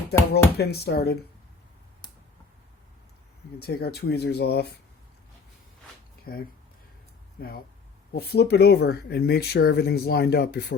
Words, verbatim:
Get that roll pin started. We can take our tweezers off. Okay. Now, we'll flip it over and make sure everything's lined up before